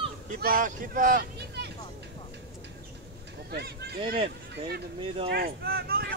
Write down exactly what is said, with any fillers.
Keeper, keeper. Open. Stay in. Stay in the middle.